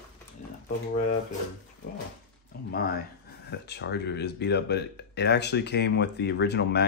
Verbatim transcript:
Yeah, bubble wrap. And, oh, oh my, that charger is beat up, but it, it actually came with the original mag.